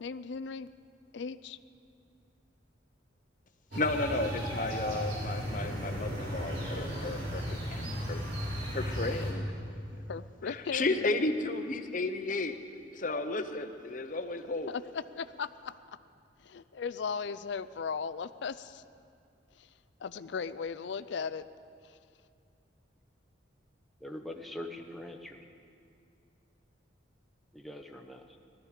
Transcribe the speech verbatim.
named Henry H? No, no, no. It's my uh, my my, my mother-in-law. Her, her, her, her friend. Her friend. She's eighty-two. He's eighty-eight. So listen, there's always hope. There's always hope for all of us. That's a great way to look at it. Everybody's searching for answers. You guys are a mess.